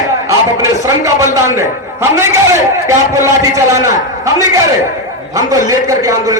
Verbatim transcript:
आप अपने श्रम का बलिदान दें। हम नहीं कह रहे कि आपको लाठी चलाना है, हम नहीं कह रहे, हम तो लेट करके आंदोलन